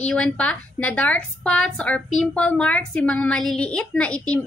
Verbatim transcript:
iwan pa na dark spots or pimple marks, yung mga maliliit na itim